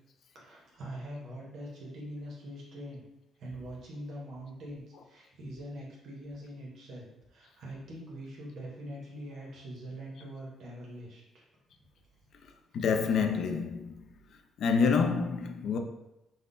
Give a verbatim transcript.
I have heard that sitting in a Swiss train and watching the mountains is an experience in itself. I think we should definitely add Switzerland to our travel list. Definitely. And you know,